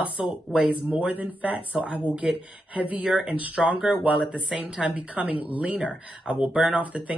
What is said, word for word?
Muscle weighs more than fat, so I will get heavier and stronger while at the same time becoming leaner. I will burn off the things